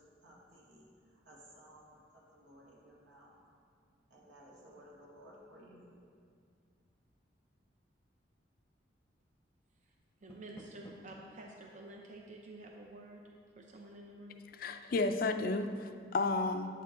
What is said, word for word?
um, the a song of the Lord in your mouth, and that is the word of the Lord for you. And Minister, uh, Pastor Valente, did you have a word for someone in the room? Yes, I do. Um,